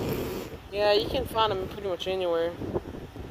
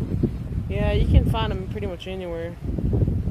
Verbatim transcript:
Yeah, you can find them pretty much anywhere.